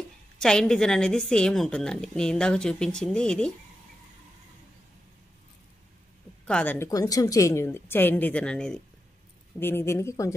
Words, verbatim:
Chain design అనేది same ఉంటుందండి. నేను ఇందాక చూపించింది ఇది కాదండి, కొంచెం చేంజ్ ఉంది చైన్ డిజైన్ అనేది. దీనికి దీనికి కొంచెం